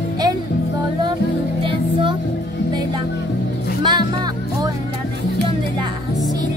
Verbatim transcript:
el dolor intenso de la mama o en la región de la axila.